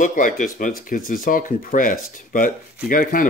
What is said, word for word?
look like this, but it's because it's all compressed, but you got to kind of